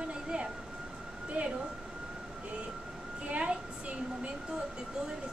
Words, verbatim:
buena idea, pero eh, ¿qué hay si en el momento de todo el